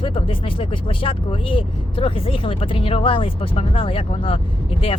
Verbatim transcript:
прийшли там, десь знайшли якусь площадку і трохи заїхали, потренувались, повспоминали, як воно іде